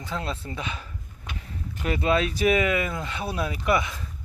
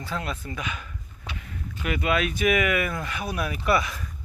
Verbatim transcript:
영상 같습니다. 그래도 아이젠 하고 나니까